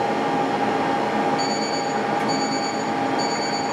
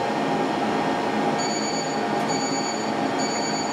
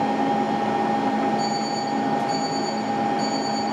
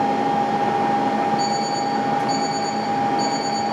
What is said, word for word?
(no speech)